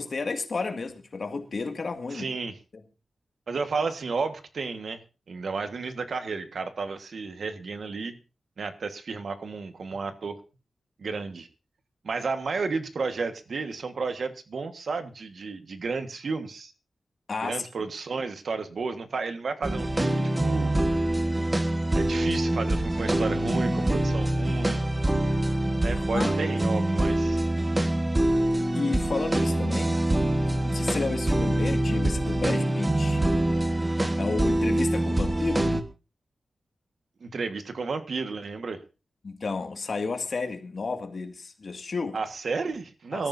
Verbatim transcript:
gostei era a história mesmo, tipo, era roteiro que era ruim, Sim. né? Mas eu falo assim, óbvio que tem, né? Ainda mais no início da carreira. O cara tava se reerguendo ali, né? Até se firmar como um, como um ator grande. Mas a maioria dos projetos dele são projetos bons, sabe? De, de, de grandes filmes, Ah, grandes sim. produções, histórias boas. Não fa- ele não vai fazer um filme, tipo, é difícil fazer um filme com uma história ruim, com produção ruim, né? Pode ter, óbvio, mas E falando isso também, não sei se você lembra esse filme bem antigo, esse do Brad Pitt. É o Entrevista com o Vampiro. entrevista com o vampiro, lembra? Então, saiu a série nova deles. Já assistiu? A série? Não.